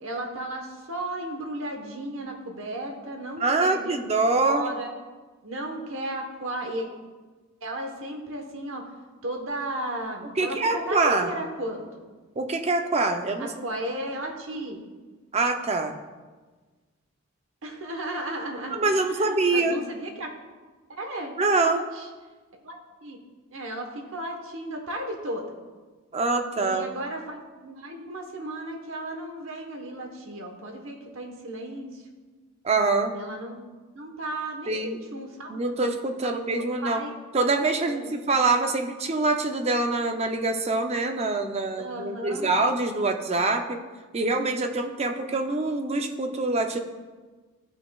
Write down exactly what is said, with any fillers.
Ela tá lá só embrulhadinha na coberta, não ah, que dó! Fora, não quer aquar. E ela é sempre assim, ó, toda... O que que é aquar? O que que é aquar? Eu não... Aquar é latir. Ah, tá. Ah, mas eu não sabia. Eu não sabia que a... É. Não. É, ela fica latindo a tarde toda. Ah, tá. E agora faz mais de uma semana que ela não vem ali latir, ó. Pode ver que tá em silêncio. Aham. Ela não, não tá nem tchum, sabe? Não tô escutando mesmo, não. Toda vez que a gente se falava, sempre tinha o latido dela na, na ligação, né? Na, na, uhum. Nos áudios do WhatsApp. E realmente já tem um tempo que eu não, não escuto o latido